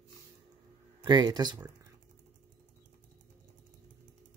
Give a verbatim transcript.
Great, it does work.